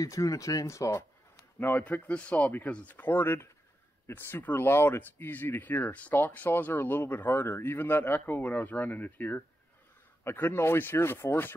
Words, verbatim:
Tuna chainsaw. Now I picked this saw because it's ported, it's super loud, it's easy to hear. Stock saws are a little bit harder. Even that echo when I was running it here, I couldn't always hear the force